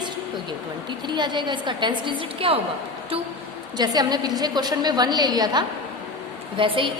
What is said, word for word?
तो ये twenty three आ जाएगा। इसका टेंथ डिजिट क्या होगा? टू। जैसे हमने पिछले क्वेश्चन में वन ले लिया था वैसे ही